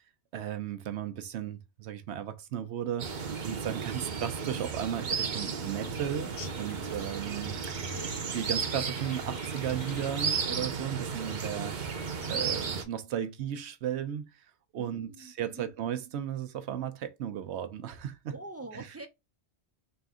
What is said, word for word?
Ähm, wenn man 'n bisschen, sage ich mal, erwachsener wurde, ging's dann ganz drastisch auf einmal in Richtung Metal und, ähm, die ganz klassischen achtziger Lieder oder so, 'n bisschen in der, äh, Nostalgie schwelgen. Und jetzt seit Neuestem ist es auf einmal Techno geworden. Oh, okay.